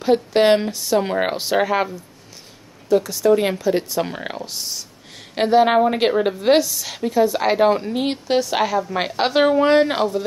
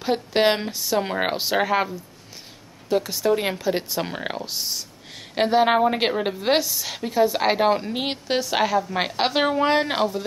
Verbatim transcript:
put them somewhere else, or have the custodian put it somewhere else. And then I want to get rid of this because I don't need this. I have my other one over